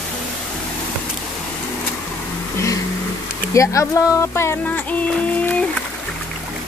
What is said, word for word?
Ya Allah, penake.